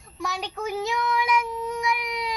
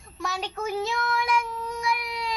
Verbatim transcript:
മണിക്കുഞ്ഞോളങ്ങൾ